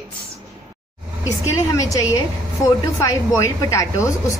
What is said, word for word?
इसके लिए हमें चाहिए four to five boiled potatoes,